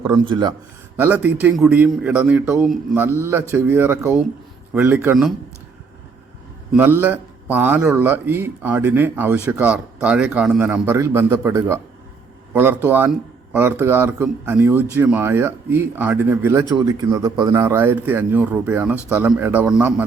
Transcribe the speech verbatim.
മലപ്പുറം ജില്ല. നല്ല തീറ്റയും കുടിയും ഇടനീട്ടവും നല്ല ചെവിയിറക്കവും വെള്ളിക്കണ്ണും നല്ല പാലുള്ള ഈ ആടിനെ ആവശ്യക്കാർ താഴെ കാണുന്ന നമ്പറിൽ ബന്ധപ്പെടുക. വളർത്തുവാൻ വളർത്തുകാർക്കും അനുയോജ്യമായ ഈ ആടിനെ വില ചോദിക്കുന്നത് പതിനാറായിരത്തി അഞ്ഞൂറ് രൂപയാണ്. സ്ഥലം എടവണ്ണ.